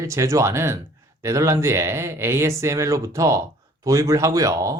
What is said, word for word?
제조하는 네덜란드의 에이에스엠엘로부터 도입을 하고요.